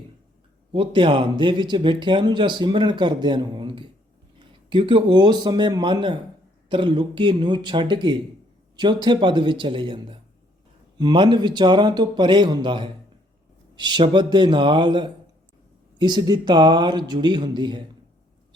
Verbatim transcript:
ਉਹ ਧਿਆਨ ਦੇ ਵਿੱਚ ਬੈਠਿਆਂ ਨੂੰ ਜਾਂ ਸਿਮਰਨ ਕਰਦਿਆਂ ਨੂੰ ਹੋਣਗੇ, ਕਿਉਂਕਿ ਉਸ ਸਮੇਂ ਮਨ ਤਰਲੁਕੀ ਨੂੰ ਛੱਡ ਕੇ ਚੌਥੇ ਪਦ ਵਿੱਚ ਚਲੇ ਜਾਂਦਾ। ਮਨ ਵਿਚਾਰਾਂ ਤੋਂ ਪਰੇ ਹੁੰਦਾ ਹੈ। ਸ਼ਬਦ ਦੇ ਨਾਲ ਇਸ ਦੀ ਤਾਰ ਜੁੜੀ ਹੁੰਦੀ ਹੈ।